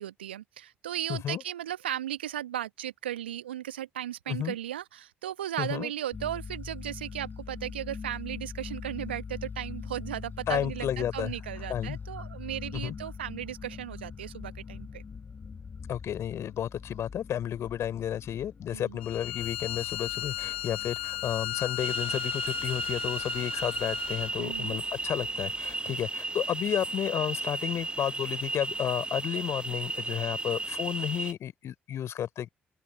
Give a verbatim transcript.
होती है। तो ये हुँ, होता है हुँ। कि मतलब फैमिली के साथ बातचीत कर ली, उनके साथ टाइम हुँ, स्पेंड कर हुँ। लिया, तो वो हुँ, ज़्यादा हुँ। मेरे लिए होता है। और फिर जब जैसे कि आपको पता है कि अगर फैमिली डिस्कशन करने बैठते हैं तो टाइम बहुत ज़्यादा पता भी टाइम नहीं तो लग लगता, कब जाता है। निकल हाँ जाता है। जी। तो मेरे हुँ, लिए हुँ। तो फैमिली डिस्कशन हो जाती है सुबह के टाइम पे। ओके, नहीं ये बहुत अच्छी बात है, फैमिली को भी टाइम देना चाहिए। जैसे आपने बोला कि वीकेंड में सुबह-सुबह या फिर अ, संडे के दिन सभी को छुट्टी होती है, तो वो सभी एक साथ बैठते हैं, तो मतलब अच्छा लगता है, ठीक है। तो अभी आपने अ, स्टार्टिंग में एक बात बोली थी कि आप अ, अर्ली मॉर्निंग जो है आप फ़ोन नहीं इ इ यूज़ करते